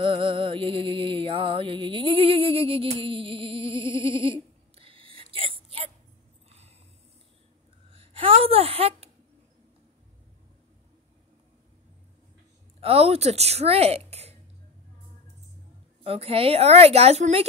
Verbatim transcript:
Uh, yeah, yeah, yeah, yeah, yeah, yeah, yeah, yeah, yeah, yeah, yeah, yeah, yeah, yeah. Yes, yes. How the heck? Oh, it's a trick. Okay, alright guys, we're making